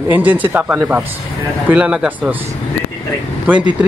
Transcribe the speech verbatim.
Engine setup ano, Paps? Pila na gastos? twenty-three. twenty-three.